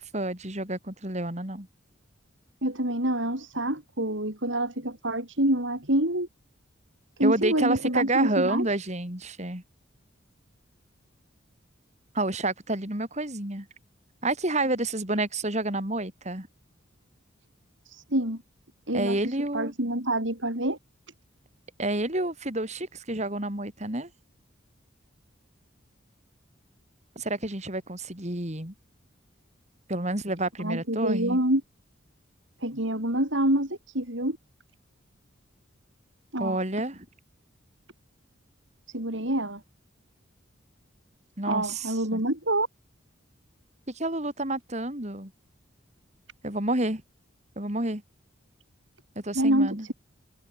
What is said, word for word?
fã de jogar contra a Leona, não. Eu também não, é um saco. E quando ela fica forte, não há quem, quem Eu odeio que segure. ela Você fica bate muito agarrando a baixo. gente. Ó, o Chaco tá ali no meu coisinha. Ai, que raiva desses bonecos que só joga na moita. Sim. E É o nosso ele e o, suporte não tá ali pra ver. é ele e o Fiddlesticks que jogam na moita, né? Será que a gente vai conseguir, pelo menos, levar a Ai, primeira peguei, torre? um... peguei algumas almas aqui, viu? Ó, Olha, segurei ela. Ó, a nossa. Lulu matou. O que que a Lulu tá matando? Eu vou morrer. Eu vou morrer. Eu tô Mas sem não, tô mana.